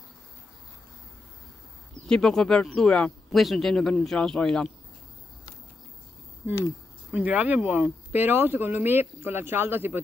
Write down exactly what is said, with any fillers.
Tipo copertura. Questo intendo per non c'è la solida. Mm. Il gelato è buono. Però secondo me con la cialda si poteva